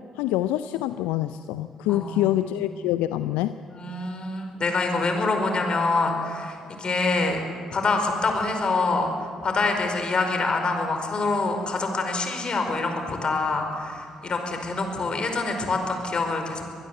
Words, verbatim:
한 여섯 시간 동안 했어. 그 기억이 아, 제일 기억에 남네. 음, 내가 이거 왜 물어보냐면, 이게 바다 갔다고 해서 바다에 대해서 이야기를 안 하고 막 서로 가족 간에 쉬쉬하고 이런 것보다 이렇게 대놓고 예전에 좋았던 기억을 계속